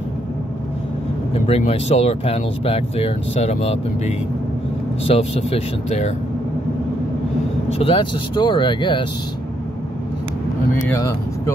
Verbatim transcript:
and bring my solar panels back there and set them up and be self-sufficient there. So that's the story, I guess. Let me uh, go